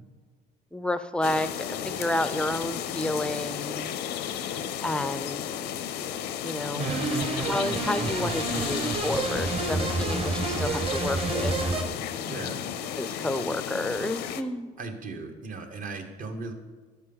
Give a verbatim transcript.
reflect, figure out your own feelings, and you know how how you want to move forward. Because I'm assuming that you still have to work with Yeah. those coworkers. I do, you know, and I don't really.